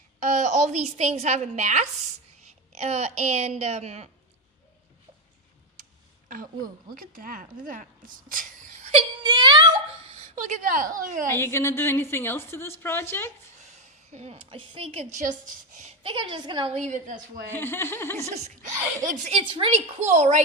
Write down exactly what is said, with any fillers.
uh, all these things have a mass, uh, and um, uh, whoa, look at that! Look at that! Now, look at that! Look at that! Are you gonna do anything else to this project? I think it just. I think I'm just gonna leave it this way. it's, just, it's it's pretty cool, right?